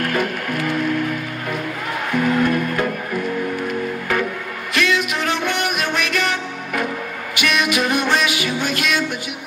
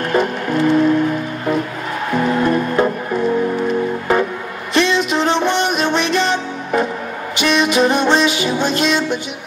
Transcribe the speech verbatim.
Cheers to the ones that we got. Cheers to the wish you were here, but you